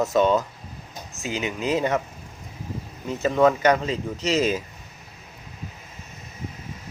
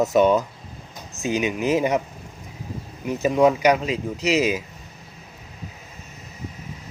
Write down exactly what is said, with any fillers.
พศสี่สิบเอ็ดนี้นะครับมีจำนวนการผลิตอยู่ที่